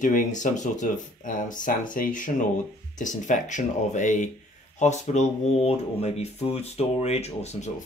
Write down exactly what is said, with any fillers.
doing some sort of um, sanitation or disinfection of a hospital ward, or maybe food storage or some sort of